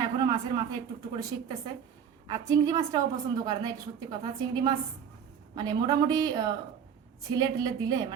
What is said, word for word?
এখনও মাছের মাথা একটু একটু করে শিখতেছে। আর চিংড়ি মাছটাও পছন্দ করে না, এটা সত্যি কথা। চিংড়ি মাছ মানে মোটামুটি ছিলে টেলে দিলে